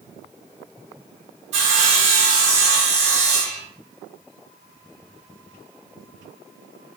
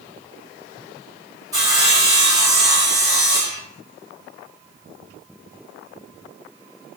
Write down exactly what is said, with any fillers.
(no speech)